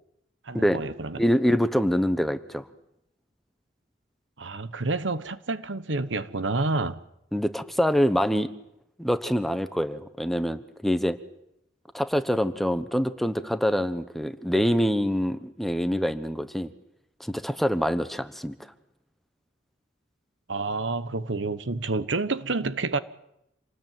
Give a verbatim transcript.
하는 네. 거예요, 그러면? 일 일부 좀 넣는 데가 있죠. 아, 그래서 찹쌀탕수육이었구나. 근데 찹쌀을 많이 넣지는 않을 거예요. 왜냐면 그게 이제 찹쌀처럼 좀 쫀득쫀득하다라는 그 네이밍의 의미가 있는 거지. 진짜 찹쌀을 많이 넣지 않습니다. 아, 그렇군요. 좀, 전 쫀득쫀득해가